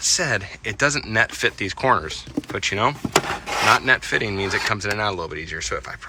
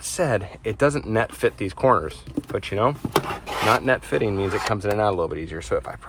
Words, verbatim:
said, it doesn't net fit these corners, but you know, not net fitting means it comes in and out a little bit easier. So if I